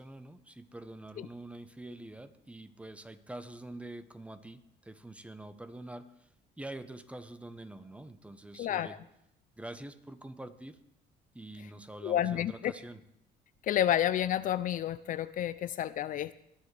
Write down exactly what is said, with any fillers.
no, ¿no? Si perdonar Sí, uno una infidelidad y pues hay casos donde como a ti te funcionó perdonar y hay otros casos donde no, ¿no? Entonces, oye, claro, gracias por compartir y nos hablamos en otra igualmente. ocasión. Que le vaya bien a tu amigo, espero que que salga de esto.